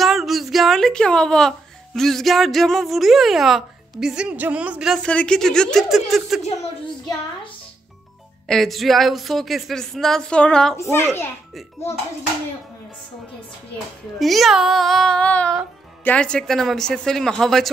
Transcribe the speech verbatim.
Rüzgarlı ki hava. Rüzgar cama vuruyor ya. Bizim camımız biraz hareket ediyor. Niye tık tık tık tık. Cama rüzgar? Evet, Rüya'ya bu soğuk esprisinden sonra... Bir saniye. Montları giymeyi unutmayın. Soğuk espri yapıyorum. Ya. Gerçekten ama bir şey söyleyeyim mi? Hava çok...